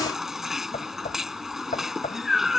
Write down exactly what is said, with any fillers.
(no speech)